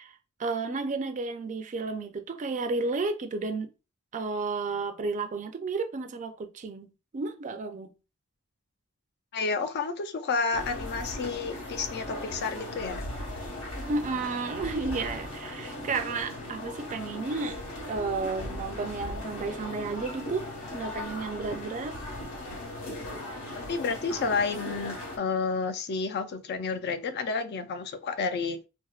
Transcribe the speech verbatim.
Eee, naga-naga yang di film itu tuh kayak relate gitu dan, eee, perilakunya tuh mirip banget sama kucing. Ngeh nggak kamu? Ah, ya, oh kamu tuh suka animasi Disney atau Pixar gitu ya? Mhm, iya. Karena aku sih pengennya, eee, nonton yang santai-santai aja gitu, nggak pengen yang berat-berat. Tapi berarti selain eh, si How to Train Your Dragon, ada lagi yang kamu suka dari